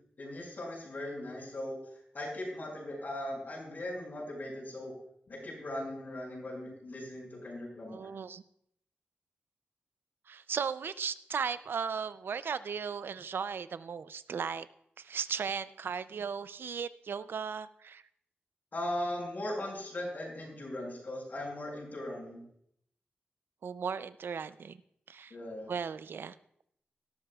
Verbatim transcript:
And his song is very nice. So I keep motivate. Um, I'm being motivated, so I keep running and running while mi- listening to Kendrick Lamar. Mm. So, which type of workout do you enjoy the most? Like strength, cardio, heat, yoga? Um, more on strength and endurance, cause I'm more into running. Or more into running? Right. Well, yeah.